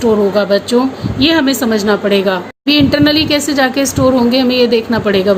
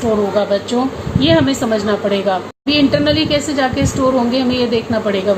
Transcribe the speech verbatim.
Store होगा बच्चों, ये हमें समझना पड़ेगा। भी इंटरनली कैसे जाके स्टोर होंगे हमें ये देखना पड़ेगा।